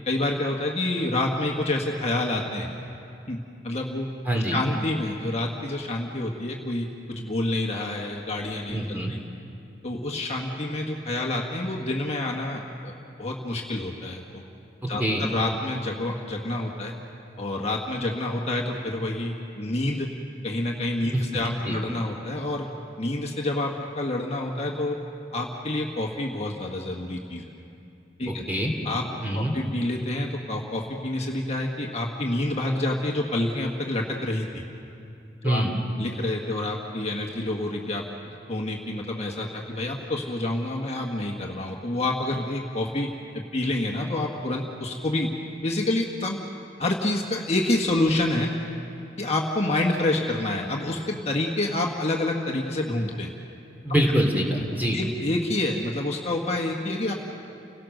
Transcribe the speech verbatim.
कई बार क्या होता है कि रात में ही कुछ ऐसे ख़्याल आते हैं, हुँ, मतलब वो हाँ जी। शांति में, जो रात की जो शांति होती है, कोई कुछ बोल नहीं रहा है, गाड़ियाँ नहीं हुँ, चल हुँ। रही, तो उस शांति में जो ख़्याल आते हैं, वो दिन में आना अ, बहुत मुश्किल होता है। तो ओके। ज़्यादातर रात में जगो जगना होता है और रात में जगना होता है, तो फिर वही नींद कहीं न कहीं नींद से आपको जी। लड़ना होता है और नींद से जब आपका लड़ना होता है, तो आपके लिए कॉफ़ी बहुत ज़्यादा ज़रूरी चीज़ है, ठीक है? ओके। आप हुँ। कॉफ़ी पी लेते हैं, तो कॉ कॉफ़ी पीने से भी क्या है कि आपकी नींद भाग जाती है, जो पलकें अब तक लटक रही थी। जो आप हुँ। लिख रहे थे और आपकी एनर्जी लो हो रही थी, आप सोने की मतलब ऐसा था कि भाई अब तो सो जाऊँगा मैं, अब नहीं कर रहा हूँ। तो वो आप अगर एक कॉफ़ी अ, पी लेंगे ना, तो आप तुरंत उसको भी बेसिकली तब हर चीज़ का एक ही सॉल्यूशन है कि आपको माइंड फ्रेश करना है। अब उसके तरीके आप अलग-अलग तरीके से ढूँढते हैं। अब बिल्कुल सही कहा। जी। एक एक ही है, मतलब उसका उपाय एक ही है कि आप